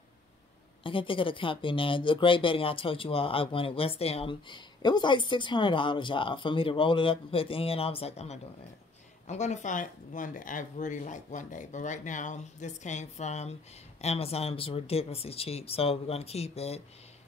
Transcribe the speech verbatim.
I can't think of the company now. The gray bedding I told you all I wanted, West Elm. It was like six hundred dollars, y'all, for me to roll it up and put it in. I was like, I'm not doing that. I'm going to find one that I really like one day. But right now, this came from Amazon. It was ridiculously cheap, so we're going to keep it.